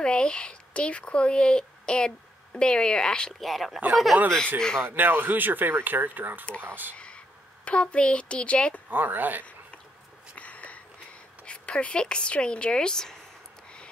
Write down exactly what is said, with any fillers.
Ray, Dave Coulier, and Barry or Ashley. I don't know. Yeah, one of the two. Huh? Now, who's your favorite character on Full House? Probably D J. All right. Perfect Strangers.